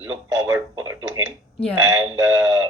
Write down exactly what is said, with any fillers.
look forward for, to him. Yeah. And uh,